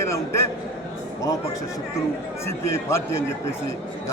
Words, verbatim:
ఉంటే వామపక్ష శక్తులు సిపిఐ పార్టీ అని చెప్పేసి